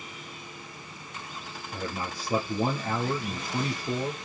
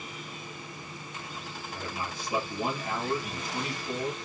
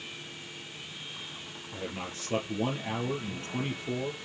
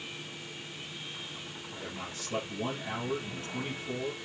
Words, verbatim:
I have not slept one hour in twenty-four